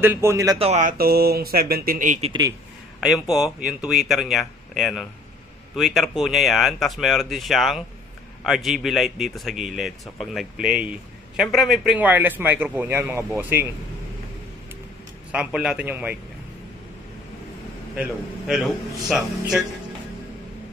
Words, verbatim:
Model po nila to ha, itong seventeen eighty-three. Ayun po, yung tweeter niya. Ayan o. Tweeter po niya yan. Tapos meron din siyang R G B light dito sa gilid. So pag nag-play. Siyempre may pring wireless microphone yan mga bossing. Sample natin yung mic niya. Hello. Hello. Sound check.